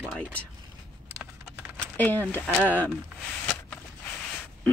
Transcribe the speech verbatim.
white. And um,